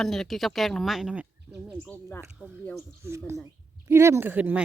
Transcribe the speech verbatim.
อันนี้กินกับแกงหน่อไม้นะแม่เรื่องกลมละกลมเดียวกับกินปันไหนพี่เล่มก็ขึ้นใหม่